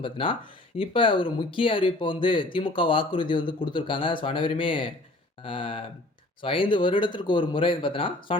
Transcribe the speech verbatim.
பார்த்தீங்கன்னா, இப்ப ஒரு முக்கிய அறிவிப்ப வந்து திமுக வாக்குறுதி வந்து குடுத்துருக்காங்க. ஸோ அனைவருமே அ ஸோ ஐந்து வருடத்திற்கு ஒரு முறை பார்த்தீங்கன்னா, ஸோ